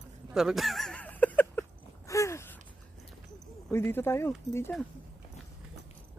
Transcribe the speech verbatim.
Talaga. Uy, dito tayo. Hindi dyan.